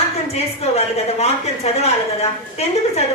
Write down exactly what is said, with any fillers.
వాక్యం చేసుకోవాలి కదా, వాక్యం చదవాలి కదా, ఎందుకు చదవ